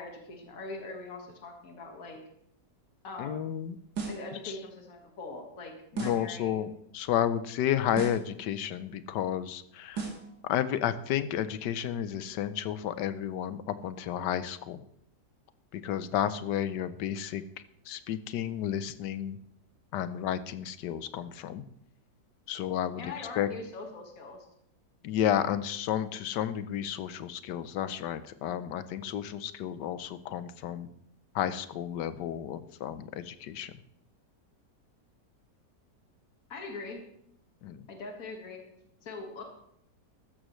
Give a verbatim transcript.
education? Are we, are we also talking about like, um, Um, like the educational system as a whole, like No, primary? so so I would say higher education because I I think education is essential for everyone up until high school because that's where your basic speaking, listening, and writing skills come from. So I would And I'd argue expect, social skills. yeah, and some to some degree social skills. That's right. Um, I think social skills also come from high school level of um, education. I'd agree. Mm. I definitely agree. So